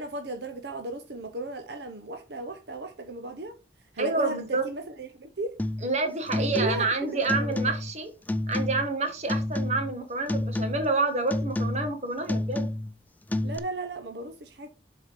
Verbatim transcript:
انا فاضيه لدرجه اقعد ارص المكرونه القلم واحده واحده واحده جنب بعضيها؟ ايوه هناكلها بالترتيب بالظبط. مثلا يا حبيبتي؟ لا دي حقيقه، انا عندي اعمل محشي عندي اعمل محشي احسن ما اعمل مكرونه بالبشاميل واقعد ارص مكرونه مكرونه بجد. لا لا لا لا ما برصش حاجه.